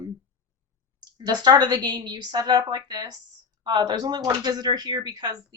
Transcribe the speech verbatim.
the start of the game, you set it up like this. Uh, there's only one visitor here because